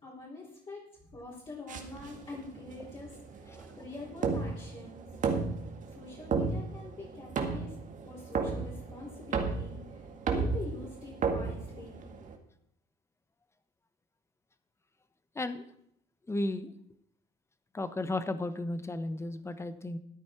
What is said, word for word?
Awareness facts foster online encourages real-world actions. Social media can be catalyst for social responsibility when we use it wisely. And we talk a lot about you know challenges, but I think